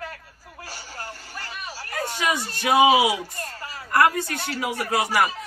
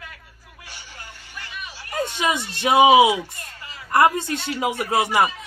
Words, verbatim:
It's just jokes. Obviously, she knows the girl's not